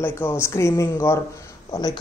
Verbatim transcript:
like uh, screaming or uh, like